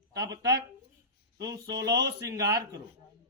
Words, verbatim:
तब तक तुम सोलह श्रृंगार करो।